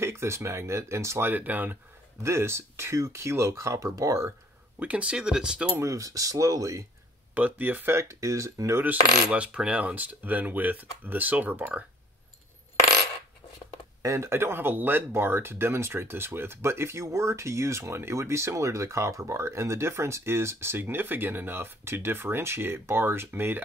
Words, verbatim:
take this magnet and slide it down this two kilo copper bar, we can see that it still moves slowly, but the effect is noticeably less pronounced than with the silver bar. And I don't have a lead bar to demonstrate this with, but if you were to use one, it would be similar to the copper bar, and the difference is significant enough to differentiate bars made